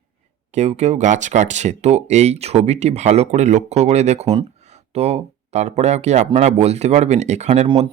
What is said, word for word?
কেউ কেউ গাছ কাটছে। তো এই ছবিটি ভালো করে লক্ষ্য করে দেখুন। তো তারপরে কি আপনারা বলতে পারবেন এখানের মধ্যে